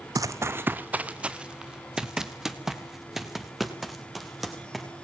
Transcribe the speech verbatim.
(no speech)